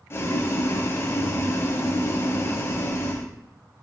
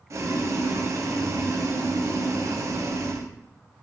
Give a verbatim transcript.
(no speech)